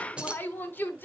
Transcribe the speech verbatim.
Why won't you